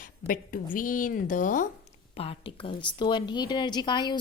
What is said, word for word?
between the particles. तो heat energy कहाँ use